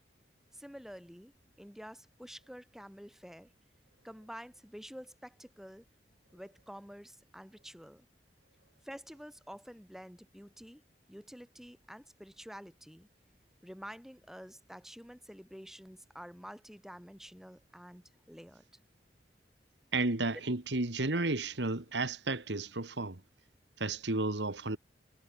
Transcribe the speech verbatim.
Similarly, India's Pushkar Camel Fair combines visual spectacle with commerce and ritual. Festivals often blend beauty, utility, and spirituality, reminding us that human celebrations are multidimensional and layered. And the intergenerational aspect is profound. Festivals often